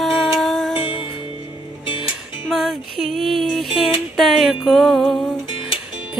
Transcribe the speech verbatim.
Maghihintay ako